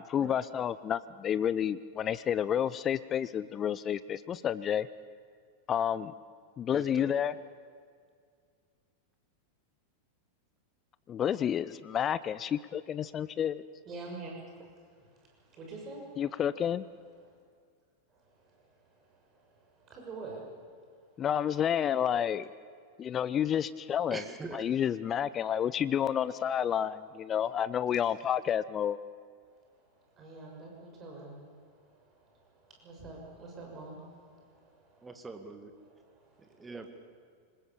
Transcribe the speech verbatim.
prove ourselves. Nothing. They really, when they say the real safe space is the real safe space. What's up, Jay? Um, Blizzy, you there? Blizzy is macking. She cooking or some shit. Yeah, I'm here. What'd you say? You cooking? Cooking what? No, I'm saying like, you know, you just chilling. Like you just macking. Like what you doing on the sideline? You know, I know we on podcast mode. Oh, yeah, I'm definitely chilling. What's up? What's up, Mom? What's up, Blizzy? Yeah.